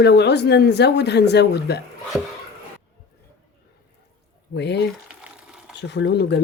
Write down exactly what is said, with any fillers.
ولو عوزنا نزود هنزود بقى. وايه شوفوا لونه جميل.